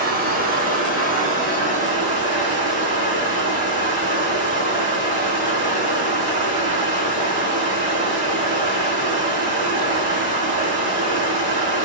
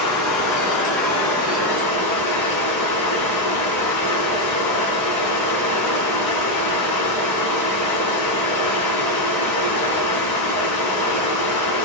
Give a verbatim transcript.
(no speech)